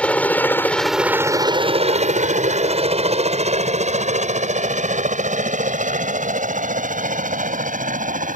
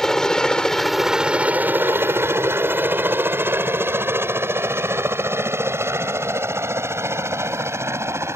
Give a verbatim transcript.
(no speech)